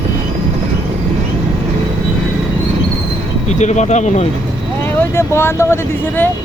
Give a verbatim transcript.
ইটের বাটা মনে হয় ওই যে বন্ধ করে দিছে রে।